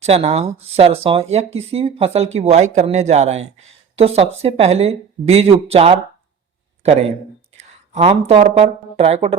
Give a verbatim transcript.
चना, सरसों या किसी भी फसल की बुआई करने जा रहे हैं तो सबसे पहले बीज उपचार करें। आमतौर पर ट्राइकोडर्मा